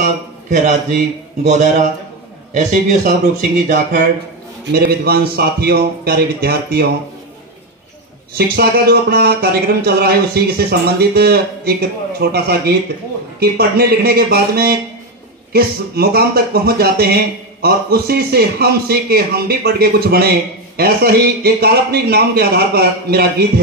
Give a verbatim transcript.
खैरात जी Godara, S D O साहब रूप सिंह जी जाखड़, मेरे विद्वान साथियों, प्यारे विद्यार्थियों, शिक्षा का जो अपना कार्यक्रम चल रहा है उसी से संबंधित एक छोटा सा गीत कि पढ़ने लिखने के बाद में किस मुकाम तक पहुंच जाते हैं और उसी से हम सीख के हम भी पढ़ के कुछ बने, ऐसा ही एक काल्पनिक नाम के आधार पर मेरा गीत है।